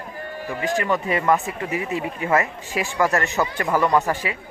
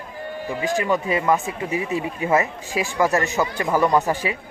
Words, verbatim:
তো বৃষ্টির মধ্যে মাছ একটু দেরিতেই বিক্রি হয়, শেষ বাজারে সবচেয়ে ভালো মাছ আসে